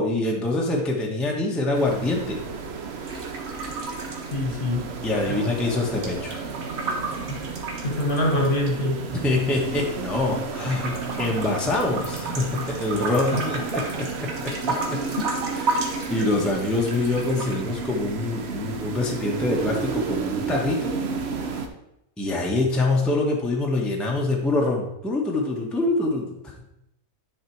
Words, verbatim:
Y entonces el que tenía anís era aguardiente. Sí, sí. Y adivina qué hizo este pecho. No era aguardiente. No, envasamos el ron. Y los amigos míos y yo conseguimos como un, un recipiente de plástico, como un tarrito. Y ahí echamos todo lo que pudimos, lo llenamos de puro ron. Turu, turu, turu, turu, turu.